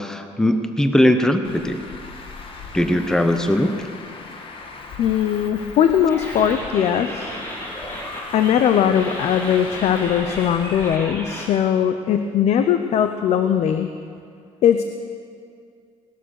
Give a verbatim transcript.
m- people interact with you? Did you travel solo? Hmm, for the most part, yes. I met a lot of other travelers along the way, so it never felt lonely. It's